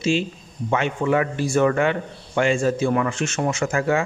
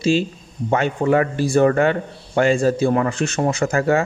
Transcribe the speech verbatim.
bipolar disorder বা এ জাতীয় মানসিক সমস্যা থাকা,